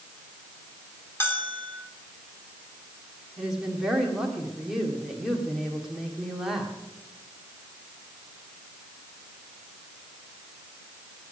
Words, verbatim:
It has been very lucky for you that you have been able to make me laugh.